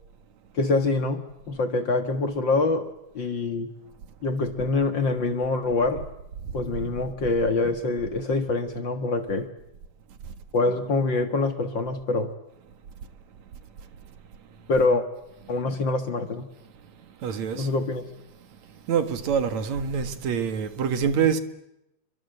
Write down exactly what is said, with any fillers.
que sea así, ¿no? O sea, que cada quien por su lado y, y aunque estén en, en el mismo lugar, pues mínimo que haya ese, esa diferencia, ¿no? Para que puedas convivir con las personas, pero, pero aún así no lastimarte, ¿no? Así No sé es. qué opinas. No, pues toda la razón, este, porque siempre es